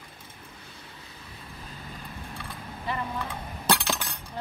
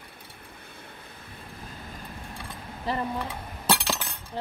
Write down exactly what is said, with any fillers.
garam